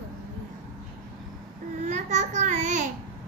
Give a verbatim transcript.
Nó có con này.